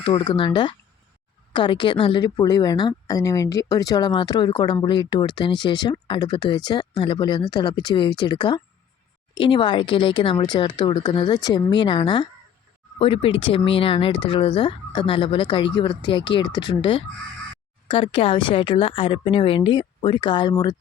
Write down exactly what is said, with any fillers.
ഇട്ട് കൊടുക്കുന്നുണ്ട്. കറിക്ക് നല്ലൊരു പുളി വേണം. അതിനുവേണ്ടി ഒരു ചോള മാത്രം ഒരു കുടംപുളി ഇട്ട് കൊടുത്തതിന് ശേഷം അടുപ്പത്ത് വെച്ച് നല്ലപോലെ ഒന്ന് തിളപ്പിച്ച് വേവിച്ചെടുക്കാം. ഇനി വാഴയ്ക്കയിലേക്ക് നമ്മൾ ചേർത്ത് കൊടുക്കുന്നത് ചെമ്മീനാണ്. ഒരു പിടി ചെമ്മീനാണ് എടുത്തിട്ടുള്ളത്. അത് നല്ലപോലെ കഴുകി വൃത്തിയാക്കി എടുത്തിട്ടുണ്ട്. കറിക്ക് ആവശ്യമായിട്ടുള്ള അരപ്പിന് വേണ്ടി ഒരു കാൽമുറി